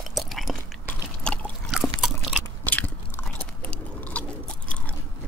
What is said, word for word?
(no speech)